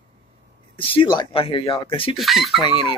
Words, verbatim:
She liked my hair, y'all, because she just keep playing it.